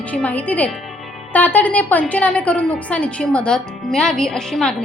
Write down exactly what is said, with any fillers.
ची माहिती देत तातडीने पंचनामे करून नुकसानीची मदत मिळावी अशी मागणी